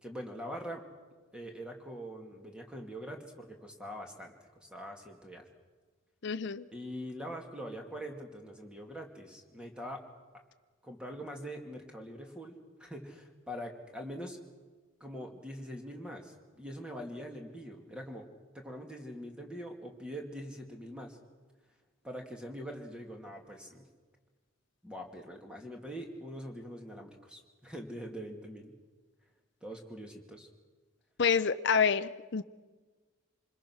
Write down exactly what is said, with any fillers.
Que bueno, la barra eh, era con, venía con envío gratis porque costaba bastante, costaba ciento y algo. Ujú. Y la báscula valía cuarenta, entonces no es envío gratis. Necesitaba ah, comprar algo más de Mercado Libre Full para al menos como dieciséis mil más. Y eso me valía el envío. Era como, te cobramos dieciséis mil de envío o pide diecisiete mil más para que sea envío gratis. Y yo digo, no, pues voy a pedirme algo más. Y me pedí unos audífonos inalámbricos de, de veinte mil. Todos curiositos. Pues a ver,